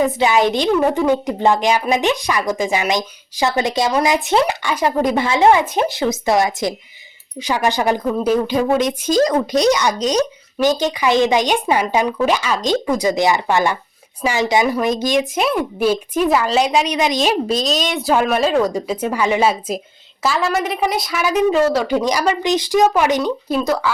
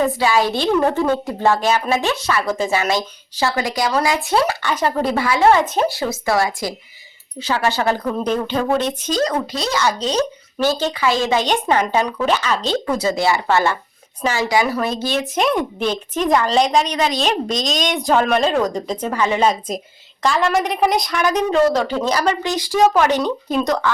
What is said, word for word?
ডায়েরির নতুন একটি ব্লগে আপনাদের স্বাগত জানাই। সকলে কেমন আছেন? আশা করি ভালো আছেন, সুস্থ আছেন। সকাল সকাল ঘুম দিয়ে উঠে পড়েছি। উঠেই আগে মেয়েকে খাইয়ে দাইয়ে স্নান টান করে আগেই পুজো দেওয়ার পালা। স্নান টান হয়ে গিয়েছে। দেখছি জানলায় দাঁড়িয়ে দাঁড়িয়ে বেশ ঝলমলে রোদ উঠেছে, ভালো লাগছে। কাল আমাদের এখানে সারাদিন রোদ ওঠেনি, আবার বৃষ্টিও পড়েনি, কিন্তু